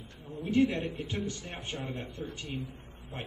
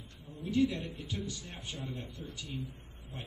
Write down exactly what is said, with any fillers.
Now, when we did that, it, it took a snapshot of that thirteen by